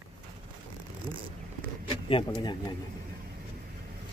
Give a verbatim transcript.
Yan, pag ganyan, yan, yan.